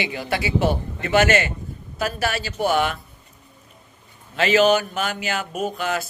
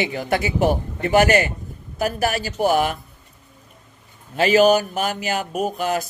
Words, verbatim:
Tagik po. Di bale, tandaan niyo po ah, ngayon, mamaya, bukas,